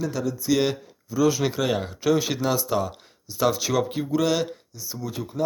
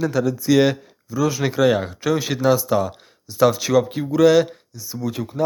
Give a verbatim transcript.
tradycje w różnych krajach. Część jedenasta. Zostawcie łapki w górę, subujcie kanał.